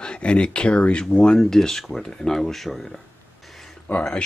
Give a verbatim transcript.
and it carries one disc with it, and I will show you that. All right. I